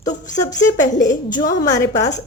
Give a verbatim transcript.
तो सबसे पहले जो हमारे पास